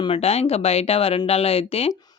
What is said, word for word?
అనమాట. ఇంకా బయట వరండాలో అయితే